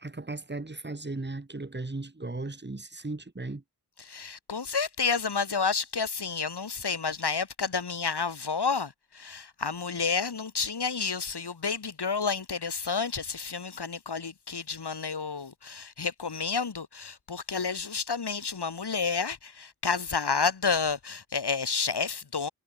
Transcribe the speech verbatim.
a capacidade de fazer, né, aquilo que a gente gosta e se sente bem. Com certeza, mas eu acho que assim, eu não sei, mas na época da minha avó, a mulher não tinha isso. E o Baby Girl é interessante, esse filme com a Nicole Kidman eu recomendo, porque ela é justamente uma mulher casada, é, é chefe, dona.